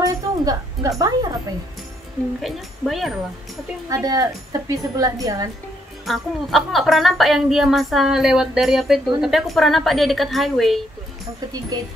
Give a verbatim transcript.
Kalau itu nggak nggak bayar apa ya? Hmm, kayaknya bayar lah. Tapi ada tepi sebelah dia kan? Aku aku nggak pernah nampak yang dia masa lewat dari apa itu. Hmm. Tapi aku pernah nampak dia dekat highway itu. Yang ketiga itu